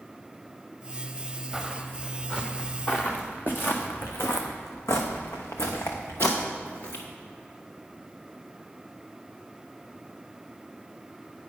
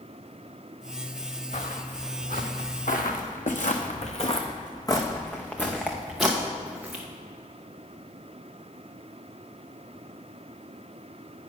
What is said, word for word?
(no speech)